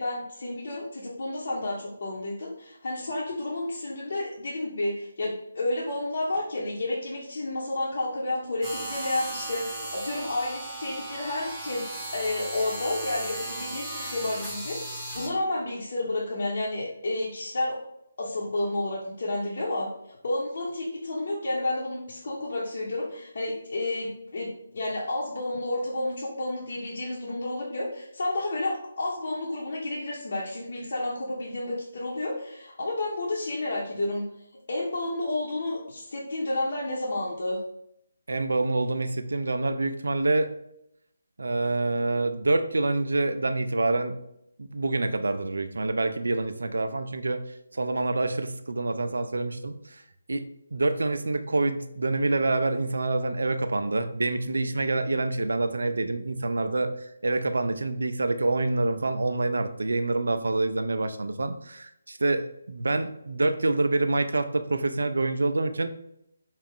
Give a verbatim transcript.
Ben seni biliyorum, çocukluğunda sen daha çok bağımlıydın. Hani, şu anki durumunu düşündüğünde dediğim gibi, ya, öyle bağımlılar var ki, hani, yemek yemek için masadan kalkamayan, tuvalete gidemeyen, işte, atıyorum ailesi sevdikleri herkes, eee, orada, yani yapabildiği bir sürü şey var gibi. Buna rağmen bilgisayarı bırakamayan, yani, eee, kişiler asıl bağımlı olarak nitelendiriliyor ama bağımlılığın tek bir tanımı yok. Yani ben de bunu bir psikolog olarak söylüyorum. Hani, eee, eee, yani az bağımlı, orta bağımlı, çok bağımlı diyebileceğimiz durumlar olabiliyor. Sen daha böyle az bağımlı grubuna girebilirsin belki çünkü bilgisayardan kopabildiğin vakitler oluyor. Ama ben burada şeyi merak ediyorum. En bağımlı olduğunu hissettiğin dönemler ne zamandı? En bağımlı olduğumu hissettiğim dönemler büyük ihtimalle, eee, dört yıl önceden itibaren bugüne kadardır büyük ihtimalle. Belki bir yıl öncesine kadar falan. Çünkü son zamanlarda aşırı sıkıldım zaten sana söylemiştim. İ dört yıl öncesinde COVID dönemiyle beraber insanlar zaten eve kapandı. Benim için de işime gelen gelen bir şeydi. Ben zaten evdeydim. İnsanlar da eve kapandığı için bilgisayardaki oyunlarım falan online arttı. Yayınlarım daha fazla izlenmeye başlandı falan. İşte ben dört yıldır beri Minecraft'ta profesyonel bir oyuncu olduğum için